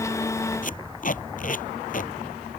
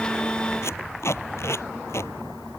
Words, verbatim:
(no speech)